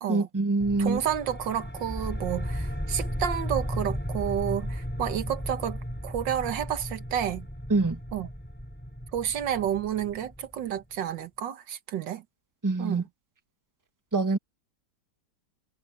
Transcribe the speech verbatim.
어. 음. 동선도 그렇고 뭐 식당도 그렇고 막 이것저것 고려를 해 봤을 때 음. 어 도심에 머무는 게 쪼끔 낫지 않을까 싶은데. 음. 응. 너는